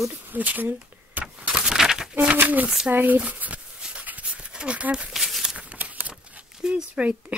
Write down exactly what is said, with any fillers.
return. And inside I have this right there.